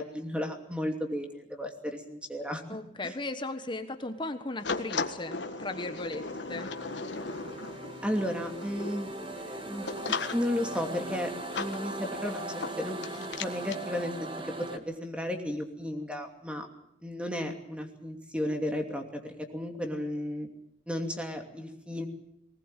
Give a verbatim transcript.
Mignola molto bene, devo essere sincera. Okay, quindi diciamo che sei diventato un po' anche un'attrice, tra virgolette. Allora, mhmm, non lo so perché mi sembra un'accezione un po' negativa, nel senso che potrebbe sembrare che io finga, ma non è una finzione vera e propria, perché comunque non non c'è il fin